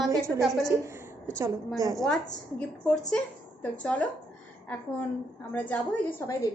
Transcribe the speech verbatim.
আমাকে চলে এসেছি। তো চলো ওয়াচ গিফট করছে, তো চলো এখন আমরা যাবো। এই যে সবাই রেডি